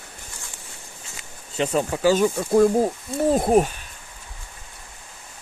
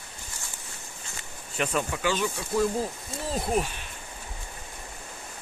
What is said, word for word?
Сейчас вам покажу, какую муху.